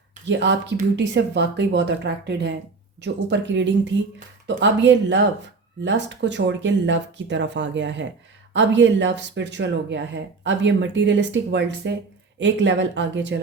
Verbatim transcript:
ये आपकी ब्यूटी से वाकई बहुत अट्रैक्टेड है, जो ऊपर की रीडिंग थी। तो अब ये लव, लस्ट को छोड़ के लव की तरफ आ गया है। अब ये लव स्पिरिचुअल हो गया है। अब ये मटीरियलिस्टिक वर्ल्ड से एक लेवल आगे चला